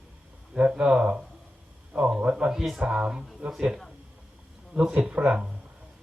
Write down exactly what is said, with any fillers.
แล้วก็อ๋อวันวันที่สามลูกศิษย์ลูกศิษย์ฝรั่ง